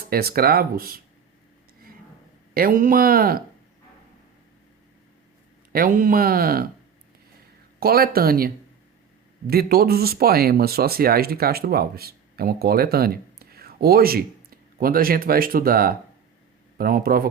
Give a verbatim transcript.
escravos é uma é uma coletânea de todos os poemas sociais de Castro Alves. É uma coletânea. Hoje, quando a gente vai estudar para uma prova